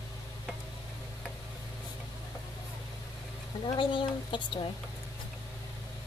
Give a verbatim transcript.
Pag okay na yung texture,